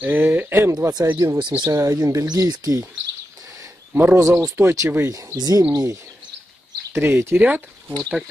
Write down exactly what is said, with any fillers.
эм двадцать один восемьдесят один бельгийский, морозоустойчивый, зимний, третий ряд. Вот так